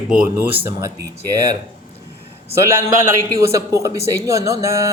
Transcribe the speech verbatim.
bonus ng mga teacher. So, Landmark, nakikiusap po kami sa inyo, no, na